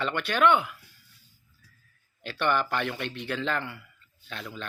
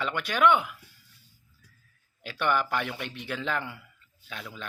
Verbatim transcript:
Kalakwachero, ito ah, payong kaibigan lang, lalong lalo